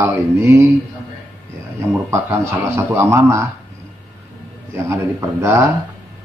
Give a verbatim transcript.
Hal ini ya, yang merupakan salah satu amanah yang ada di Perda